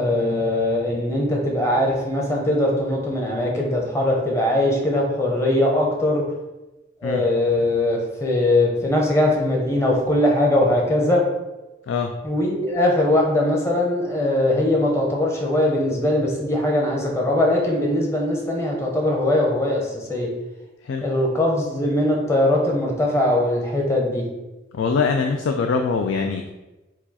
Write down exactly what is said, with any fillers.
آه، ان انت تبقى عارف مثلا تقدر تنط من اماكن، تتحرك، تبقى عايش كده بحرية اكتر امم آه، في في نفسك يعني في المدينة وفي كل حاجة وهكذا. اه واخر واحدة مثلا آه، هي ما تعتبرش هواية بالنسبة لي، بس دي حاجة انا عايز اجربها، لكن بالنسبة لناس تانية هتعتبر هواية وهواية اساسية: حلو. القفز من الطيارات المرتفعة والحتت دي. والله انا نفسي اجربها، ويعني